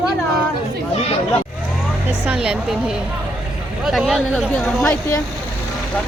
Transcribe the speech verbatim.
Voilà. Cái sang lén tiền thì cả nhà nó được việc mai tiên